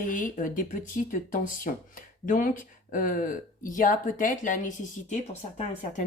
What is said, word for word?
créer euh, des petites tensions. Donc, euh, il y a peut-être la nécessité pour certains et certaines